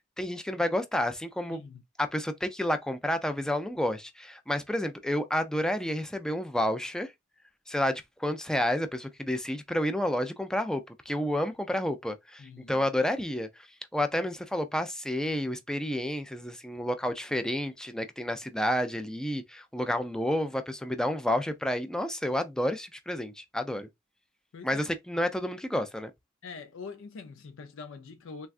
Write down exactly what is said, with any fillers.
Tem gente que não vai gostar, assim como Sim. a pessoa ter que ir lá comprar, talvez ela não goste. Mas, por exemplo, eu adoraria receber um voucher, sei lá, de quantos reais a pessoa que decide pra eu ir numa loja e comprar roupa, porque eu amo comprar roupa. Então eu Uhum. adoraria. Ou até mesmo você falou passeio, experiências, assim, um local diferente, né, que tem na cidade ali, um lugar novo, a pessoa me dá um voucher pra ir. Nossa, eu adoro esse tipo de presente, adoro. Pois Mas eu sei é. que não é todo mundo que gosta, né? É, ou, então, assim, pra te dar uma dica, o-